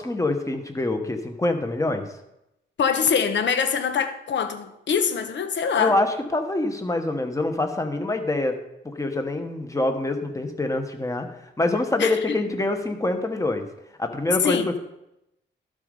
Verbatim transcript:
milhões que a gente ganhou, o quê? cinquenta milhões? Pode ser. Na Mega Sena tá quanto? Isso, mais ou menos? Sei lá. Eu acho que tava isso, mais ou menos. Eu não faço a mínima ideia, porque eu já nem jogo mesmo, não tenho esperança de ganhar. Mas vamos estabelecer que a gente ganhou cinquenta milhões. A primeira Sim. coisa que eu...